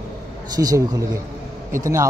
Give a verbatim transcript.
शीशे भी खुल गए। इतने